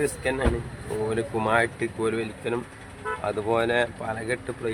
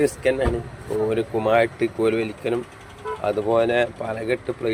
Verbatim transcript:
Risk തന്നെയാണ്. കോല് കുമായിട്ട് കോല് വലിക്കലും അതുപോലെ പലകെട്ട്